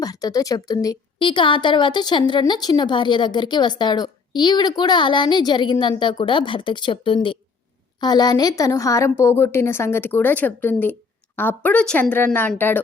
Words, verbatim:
భర్తతో చెప్తుంది. ఇక ఆ తర్వాత చంద్రన్న చిన్న భార్య దగ్గరికి వస్తాడు. ఈవిడ కూడా అలానే జరిగిందంతా కూడా భర్తకి చెప్తుంది. అలానే తను హారం పోగొట్టిన సంగతి కూడా చెప్తుంది. అప్పుడు చంద్రన్న అంటాడు,